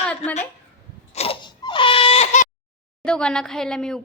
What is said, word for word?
आतमध्ये दोघांना खायला मी